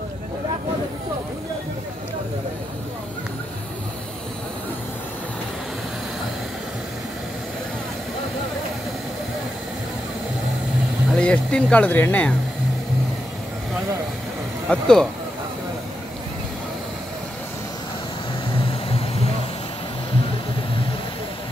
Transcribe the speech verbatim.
ಅಲ್ಲಿ ಎಷ್ಟು ದಿನ ಕಾಳಿದ್ರಿ ಎಣ್ಣೆ? ಹತ್ತು.